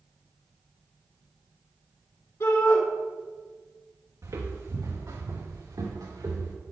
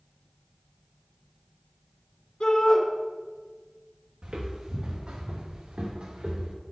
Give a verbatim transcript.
(no speech)